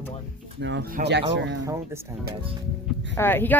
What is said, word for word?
One. No, how, how, how long this time, guys? Uh, he got.